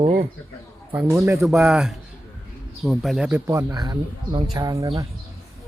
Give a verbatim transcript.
โอ้ฝั่งนู้นแม่ตุบาโน่นไปแล้วไปป้อนอาหารน้องช้างแล้วนะ